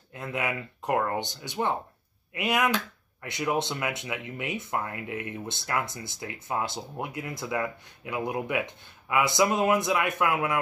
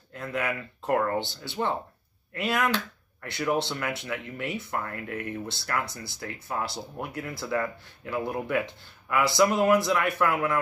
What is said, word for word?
and then corals as well. And I should also mention that you may find a Wisconsin state fossil. We'll get into that in a little bit. Uh, some of the ones that I found when I